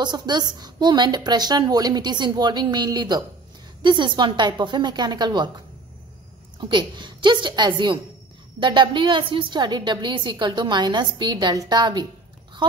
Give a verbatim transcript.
Because of this movement, pressure and volume, it is involving mainly the. This is one type of a mechanical work. Okay, just assume the W, as you studied, W is equal to minus P delta V. How